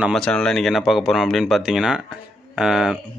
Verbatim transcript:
நம்ம சேனலில் இன்றைக்கி என்ன பார்க்க போகிறோம் அப்படின்னு பார்த்தீங்கன்னா